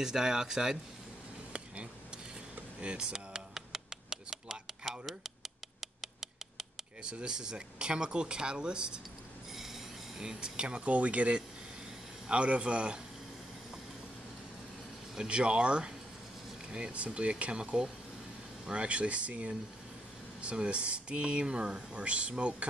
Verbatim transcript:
is dioxide. Okay. It's uh, this black powder. Okay, so this is a chemical catalyst. It's a chemical. We get it out of a a jar. Okay, it's simply a chemical. We're actually seeing some of the steam or, or smoke